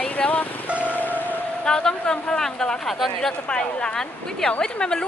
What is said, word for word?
อีกแล้วอ่ะเราต้องเติมพลังกันละค่ะตอนนี้เราจะไปร้านก๋วยเตี๋ยวเฮ้ยทำไมมัน